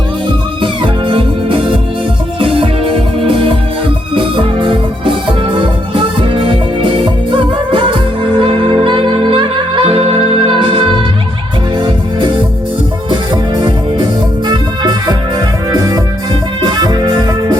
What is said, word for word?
(no speech)